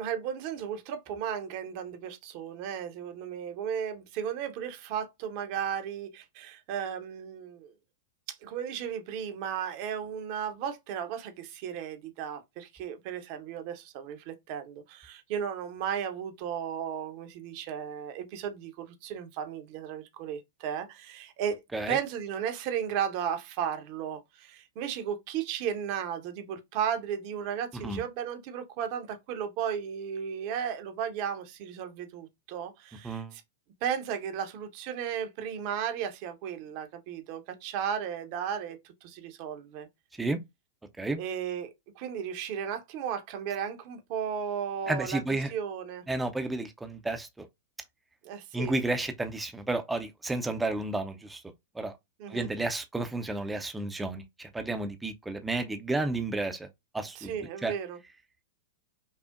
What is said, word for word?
Ma il buonsenso purtroppo manca in tante persone eh, secondo me, come secondo me pure il fatto magari, ehm, come dicevi prima, è una a volte è una cosa che si eredita, perché per esempio io adesso stavo riflettendo, io non ho mai avuto, come si dice, episodi di "corruzione in famiglia" tra virgolette, eh, e Okay. penso di non essere in grado a farlo. Invece co' chi ci è nato, tipo il padre di un ragazzo che dice: Mh-mh. "Vabbè non ti preoccupa tanto a quello poi, eh, lo paghiamo e si risolve tutto." Mh-mh. S pensa che la soluzione primaria sia quella, capito, cacciare, dare e tutto si risolve. Sì, okay. Ehm, quindi riuscire un attimo a cambiare anche un Eh po' beh la sì, poi eh visione. eh no, poi capito il contesto Eh in cui sì. cresce è tantissimo, però ora dico, senza andare lontano, giusto, ora Mh-mh. ovviamente le ass come funzionano le assunzioni, cioè parliamo di piccole, medie, grandi imprese al Sì, sud, è cioè vero.